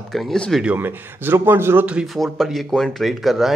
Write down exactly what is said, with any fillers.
करेंगे इस वीडियो में। Zero point zero three four पर ये कॉइन ट्रेड कर रहा है।